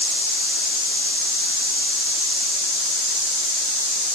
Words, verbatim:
(no speech)